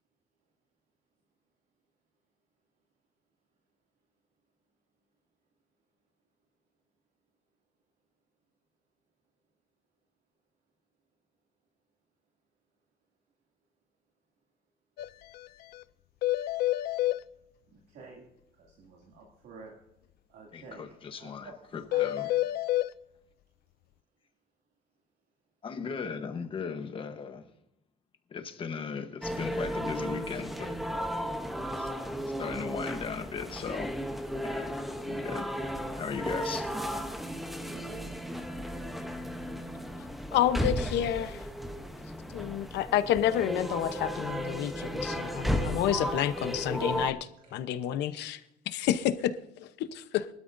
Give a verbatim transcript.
Okay, person wasn't up for it. Okay. I think Coach just wanted crypto. I'm good. I'm good. Uh, it's been a it's been quite a busy weekend. Starting to wind down a bit. So, how are you guys? All good here. Um, I, I can never remember what happened on the weekend. I'm always a blank on Sunday night, Monday morning.